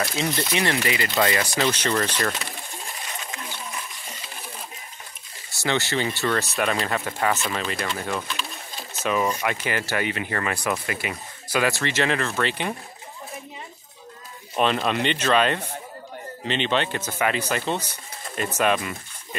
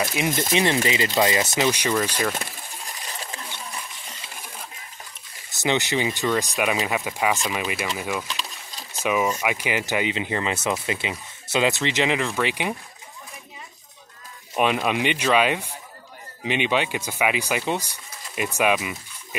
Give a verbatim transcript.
inundated by uh, snowshoers here. Snowshoeing tourists that I'm going to have to pass on my way down the hill. So I can't uh, even hear myself thinking. So that's regenerative braking on a mid-drive mini bike. It's a Fatty Cycles. It's um.